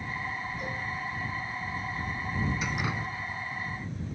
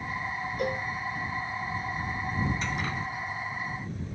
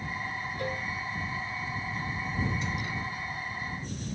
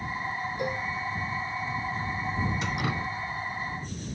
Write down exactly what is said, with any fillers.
(no speech)